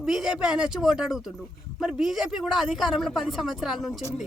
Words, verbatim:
BJP ఆయన వచ్చి vote అడుగుతుండు. మరి బీజేపీ కూడా అధికారంలో పది సంవత్సరాల నుంచి ఉంది.